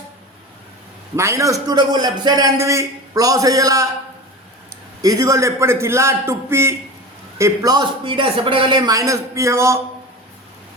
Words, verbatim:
minus టూలకు left side హ్యాండ్వి plus అయ్యేలా equal ఎప్పుడు తిల్లా two P ए plus P dash एपटे गले minus P हम